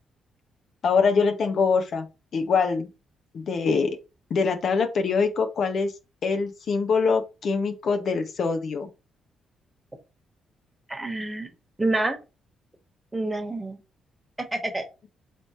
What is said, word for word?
Ahora yo le tengo otra, igual, de, de la tabla periódico, ¿cuál es el símbolo químico del sodio? Na, na.